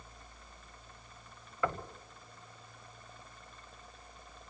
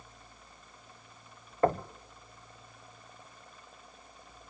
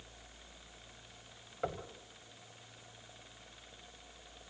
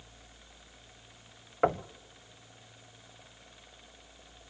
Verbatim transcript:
(no speech)